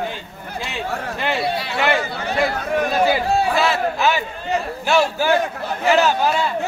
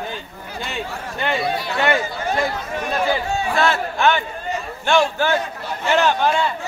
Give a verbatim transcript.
नऊ दस